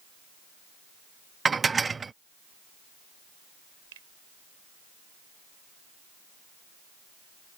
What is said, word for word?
(no speech)